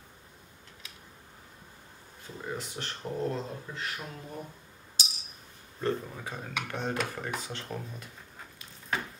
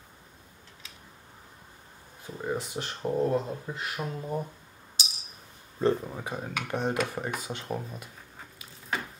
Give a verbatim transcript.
So, erste Schraube habe ich schon mal. Blöd, wenn man keinen Behälter für extra Schrauben hat.